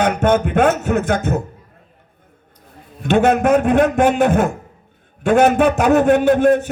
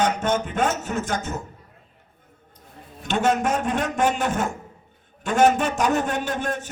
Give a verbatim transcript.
দোকানপাট বিভাগ খুলে যাচ্ছ, দোকানপাট বিভাগ বন্ধ হোক, দোকানপাট তাবু বন্ধ বলে